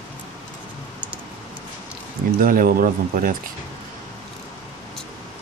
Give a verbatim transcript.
И далее в обратном порядке.